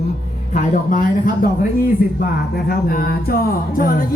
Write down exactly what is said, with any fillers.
ขายดอกไม้นะครับดอกละยี่สิบบาทนะครับผมช่อช่อละ